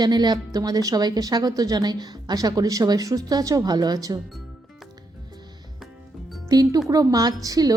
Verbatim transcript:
চ্যানেলে তোমাদের সবাইকে স্বাগত জানাই। আশা করি সবাই সুস্থ আছো, ভালো আছো। তিন টুকরো মাছ ছিল,